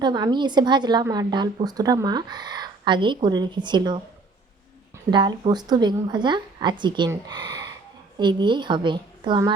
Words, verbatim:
আমি এসে ভাজলাম, আর ডাল পোস্তটা মা আগেই করে রেখেছিল। ডাল পোস্ত বেগুন ভাজা আর চিকেন এই দিয়েই হবে। তো আমার